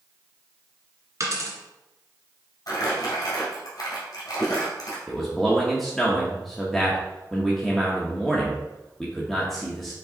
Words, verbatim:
It was blowing and snowing so that when we came out in the morning, we could not see the